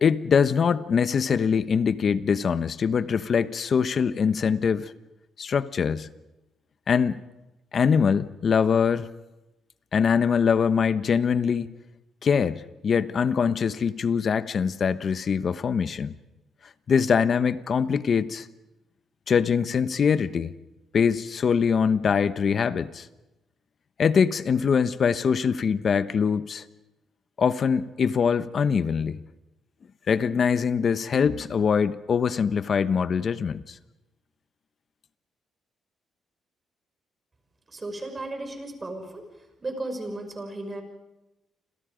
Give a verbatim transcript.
It does not necessarily indicate dishonesty but reflects social incentive structures. An animal lover an animal lover might genuinely care yet unconsciously choose actions that receive affirmation. This dynamic complicates judging sincerity based solely on dietary habits. Ethics influenced by social feedback loops often evolve unevenly. Recognizing this helps avoid oversimplified moral judgments. Social validation is powerful because humans are inherently